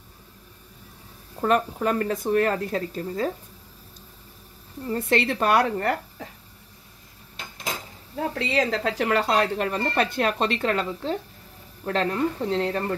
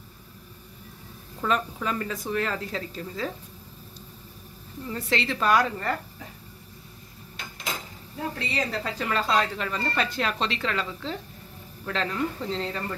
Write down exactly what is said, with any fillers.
குழம் குழம்பின சுவையை அதிகரிக்கும். இது செய்து பாருங்க. அப்படியே அந்த பச்சை மிளகாய் இதுகள் வந்து பச்சையாக கொதிக்கிற அளவுக்கு விடணும். கொஞ்சம் நேரம்